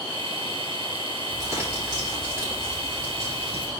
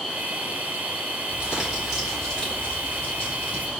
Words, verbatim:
(no speech)